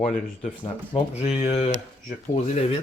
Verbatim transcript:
voir les résultats finaux. Bon, j'ai euh, reposé la vitre.